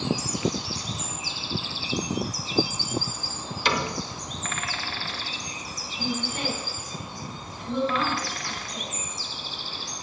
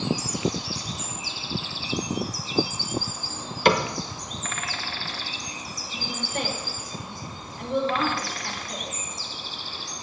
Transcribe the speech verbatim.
In the face, and will rise at four.